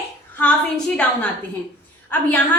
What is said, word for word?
Half inch ही down आते हैं। अब यहाँ